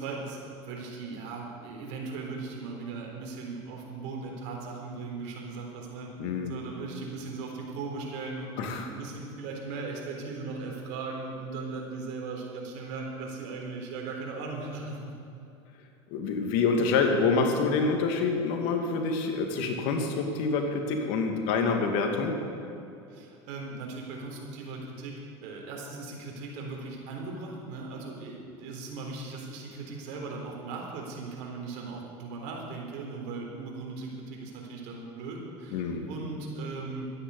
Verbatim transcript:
Zweitens würde ich die, ja, eventuell würde ich die mal wieder ein bisschen auf den Boden der Tatsachen bringen, wie du schon gesagt hast. Ne? Mhm. So, dann würde ich die ein bisschen so auf die Probe stellen und ein bisschen vielleicht mehr Expertise noch erfragen und dann werden die selber schon ganz schnell merken, dass sie eigentlich ja gar keine Ahnung haben. Wie, wie unterscheid, wo machst du den Unterschied nochmal für dich äh, zwischen konstruktiver Kritik und reiner Bewertung? Ähm, natürlich bei konstruktiver Kritik, äh, erstens ist die Kritik dann wirklich angebracht. Ne? Also äh, es ist immer wichtig, dass ich die Kritik selber dann auch nachvollziehen kann, wenn ich dann auch drüber nachdenke, weil unbegründete Kritik ist natürlich dann blöd. Mhm. Und ähm,